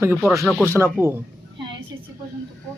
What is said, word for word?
কি পড়াশোনা করছেন আপু? হ্যাঁ, এসএসসি পর্যন্ত